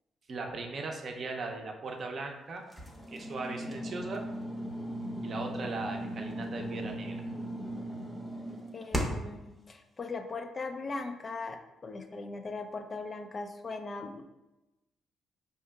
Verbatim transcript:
La primera sería la de la Puerta Blanca, que es suave y silenciosa, y la otra la escalinata de Piedra Negra. Eh, pues la Puerta Blanca, o la escalinata de la Puerta Blanca suena